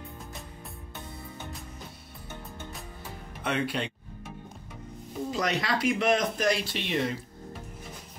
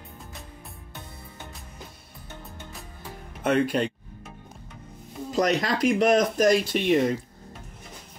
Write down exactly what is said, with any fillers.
Okay. Play Happy Birthday to You.